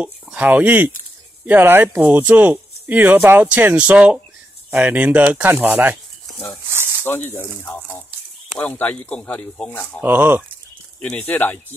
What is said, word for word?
好意要来补助玉荷包欠收，哎，您的看法来？呃，总记者你好哈，我用台语讲较流通啦哈。哦，因为这来自